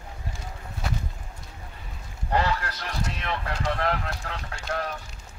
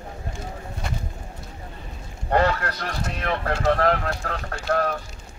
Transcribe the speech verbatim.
Oh Jesús mío, perdonad nuestros pecados,